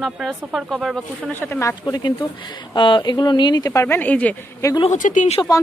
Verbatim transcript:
আপনারা সোফার কভার বা কুশনের সাথে ম্যাচ করে কিন্তু এগুলো নিয়ে নিতে পারবেন। এই যে এগুলো হচ্ছে তিনশো